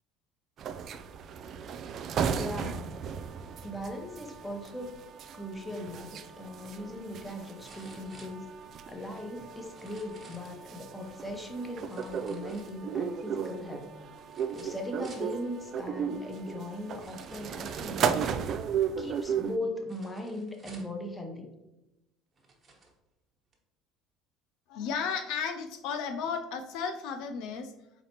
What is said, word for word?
Yeah, balance is also crucial, right? Uh, using gadgets to improve a life is great, but the obsession can harm our mental and physical health. So setting up limits and enjoying the offline activities keeps both mind and body healthy. Yeah, and it's all about a self awareness.